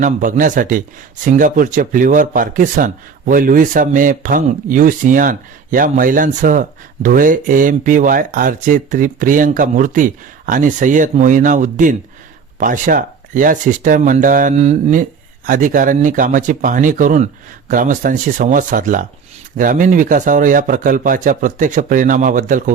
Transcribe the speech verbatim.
बघण्यासाठी सिंगापूरचे फ्लिवर पार्किन्सन व लुईसा मे फंग यू सियान या महिलांसह Dhule A M P Y आरचे Priyanka मूर्ती आणि सय्यद मोइनाउद्दीन पाशा या शिष्टमंडळांनी अधिकाऱ्यांनी कामाची पाहणी करून ग्रामस्थांशी संवाद साधला। ग्रामीण विकासावर या प्रकल्पाच्या प्रत्यक्ष परिणामाबद्दल